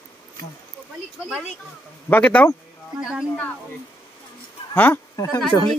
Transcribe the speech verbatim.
Balik, balik. Bakit daw? Madaming tao. Ha?